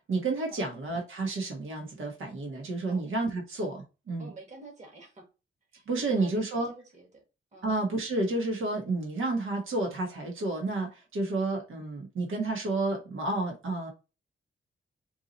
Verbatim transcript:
你跟他讲了，他是什么样子的反应呢？就是说你哦。让他做，嗯。我没跟他讲呀，不是，你就说蛮纠结的，嗯。啊，不是，就是说你让他做他才做，那就说，嗯，你跟他说，哦，呃